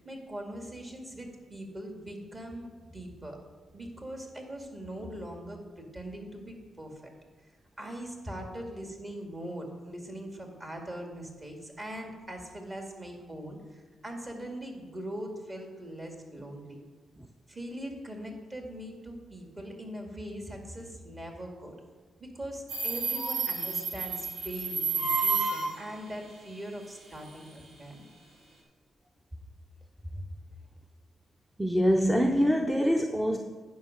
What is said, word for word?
My conversations with people become deeper because I was no longer pretending to be perfect. I started listening more, listening from other mistakes and as well as my own, and suddenly growth felt less lonely. Failure connected me to people in a way success never could because everyone understands pain, confusion, and that fear of starting again. Yes, and you know, there is also